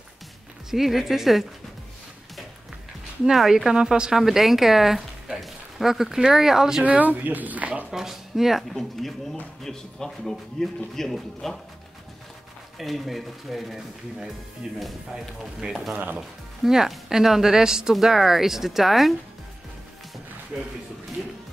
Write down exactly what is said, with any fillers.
Zie je, dit is het. Nou, je kan alvast gaan bedenken Kijk. welke kleur je alles hier wil. Is, hier is de trapkast. Ja. Die komt hieronder. Hier is de trap. Die loopt hier tot hier loopt de trap. één meter, twee meter, drie meter, vier meter, vijf komma vijf meter daarna nog. Ja, en dan de rest tot daar is de tuin. De keuken is tot hier.